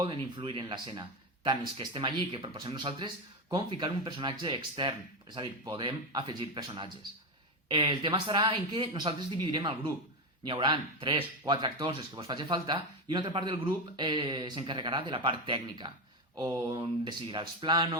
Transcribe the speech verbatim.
poden influir en l'escena, tant els que estem allí, que proposem nosaltres, com ficar un personatge extern, és a dir, podem afegir personatges. El tema estarà en què nosaltres dividirem el grup. N'hi haurà tres, quatre actors els que vos faci falta i una altra part del grup eh, s'encarregarà de la part tècnica, on decidirà els planos,